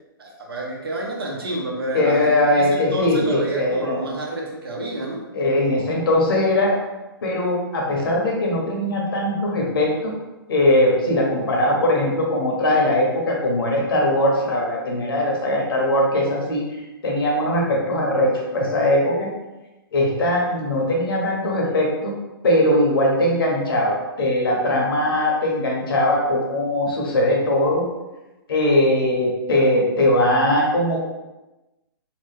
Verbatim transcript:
Capaz que qué vaina tan chimba, pero la gente en Que, ese que entonces sí, lo que, veía como lo que más arrecho que había, ¿no? en ese entonces era, pero a pesar de que no tenía tantos efectos, eh, si la comparaba, por ejemplo, con otra de la época, como era Star Wars, la, la primera de la saga de Star Wars, que es así, tenían unos efectos arrechos para esa época. Esta no tenía tantos efectos, pero igual te enganchaba, te, la trama te enganchaba, cómo sucede todo, eh, te, te va como